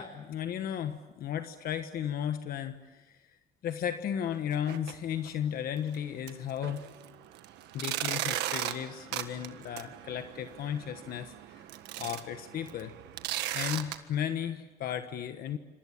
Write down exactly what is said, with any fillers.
And you know what strikes me most when reflecting on Iran's ancient identity is how deeply history lives within the collective consciousness of its people. And many parties and